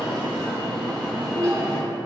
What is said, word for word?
(no speech)